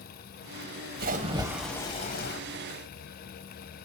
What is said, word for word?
(no speech)